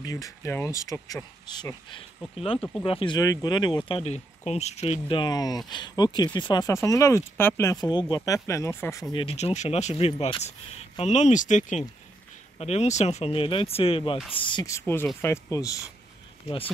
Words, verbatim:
build their own structure. So okay, land topography is very good. All the water they come straight down. Okay, if you're familiar with pipeline for Ogwa, pipeline not far from here, the junction, that should be about, if I'm not mistaken, I even send from here, let's say about six poles or five poles.